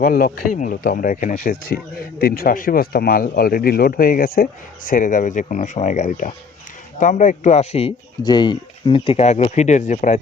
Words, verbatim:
সবার লক্ষ্যেই মূলত আমরা এখানে এসেছি। তিনশো আশি বস্তা মাল অলরেডি লোড হয়ে গেছে, ছেড়ে যাবে যে কোনো সময় গাড়িটা। তো আমরা একটু আসি যেই মৃত্তিকা অ্যাগ্রো ফিডের যে প্রায়